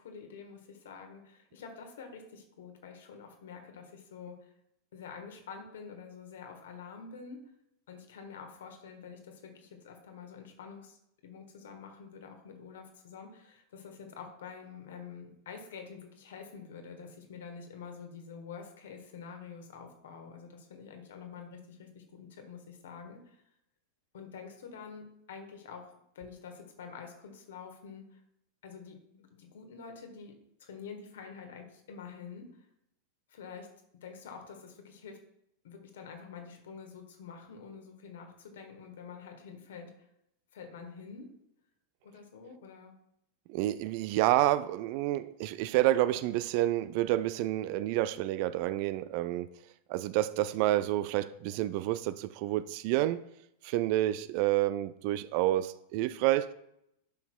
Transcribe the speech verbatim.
coole Idee, muss ich sagen. Ich glaube, das wäre richtig gut, weil ich schon oft merke, dass ich so sehr angespannt bin oder so sehr auf Alarm bin. Und ich kann mir auch vorstellen, wenn ich das wirklich jetzt öfter mal so Entspannungsübungen zusammen machen würde, auch mit Olaf zusammen, dass das jetzt auch beim ähm, Eiskating wirklich helfen würde, dass ich mir da nicht immer so diese Worst-Case-Szenarios aufbaue. Also das finde ich eigentlich auch nochmal einen richtig, richtig guten Tipp, muss ich sagen. Und denkst du dann eigentlich auch, wenn ich das jetzt beim Eiskunstlaufen, also die, die guten Leute, die trainieren, die fallen halt eigentlich immer hin. Vielleicht denkst du auch, dass es wirklich hilft, wirklich dann einfach mal die Sprünge so zu machen, ohne so viel nachzudenken. Und wenn man halt hinfällt, fällt man hin oder so? Oder? Ja, mm, ich, ich wäre da, glaube ich, ein bisschen, würde da ein bisschen äh, niederschwelliger dran gehen. Ähm, also das, das mal so vielleicht ein bisschen bewusster zu provozieren, finde ich ähm, durchaus hilfreich.